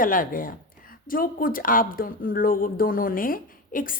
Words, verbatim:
चला गया। जो कुछ आप दो, लोग दोनों ने एक